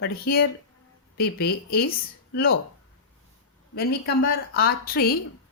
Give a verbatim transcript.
but here P P is low. When we compare R three